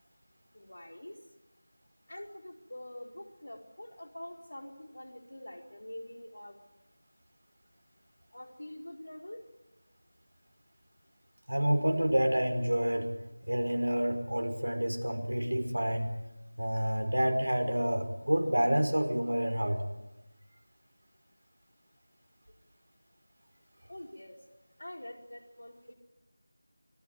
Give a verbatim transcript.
Wise. And for the uh, book club, what about something a little lighter? Maybe a, a feel good novel? I'm open to that. I enjoyed Eleanor Oliphant is completely fine. Uh, that had a good balance of humor and heart. Oh, yes, I read that one. It